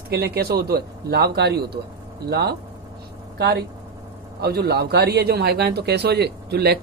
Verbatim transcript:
केल्याने कैसो होतो है, लाभकारी होतो है, लाभकारी। अब जो लाभकारी है जो हमारे तो कैसो है जो